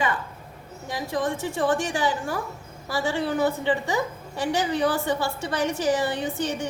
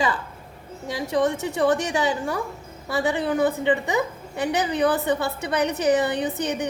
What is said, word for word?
ഞാൻ ചോദിച്ച ചോദ്യം ഇതായിരുന്നു മദർ യൂണിവേഴ്സിൻ്റെ അടുത്ത്. എൻ്റെ വ്യൂവേഴ്സ് ഫസ്റ്റ് ഫയൽ യൂസ് ചെയ്ത്